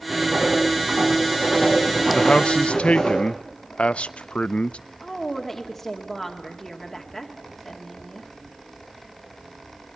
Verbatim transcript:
The house is taken? Asked Prudent. Oh, that you could stay longer, dear Rebecca, said Amelia.